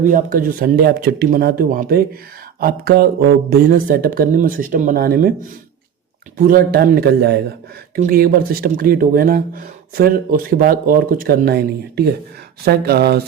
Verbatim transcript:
भी आपका जो संडे आप छुट्टी मनाते हो वहाँ पे आपका बिजनेस सेटअप करने में, सिस्टम बनाने में पूरा टाइम निकल जाएगा, क्योंकि एक बार सिस्टम क्रिएट हो गया ना फिर उसके बाद और कुछ करना ही नहीं है। ठीक है।